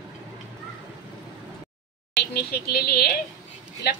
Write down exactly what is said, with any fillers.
शेकलेली आहे, तिला